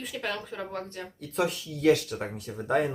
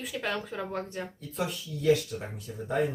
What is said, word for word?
Już nie pamiętam, która była gdzie. I coś jeszcze, tak mi się wydaje.